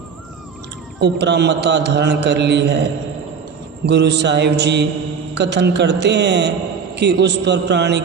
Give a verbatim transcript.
उपरामता धारण कर ली है। गुरु साहिब जी कथन करते हैं कि उस पर प्राणी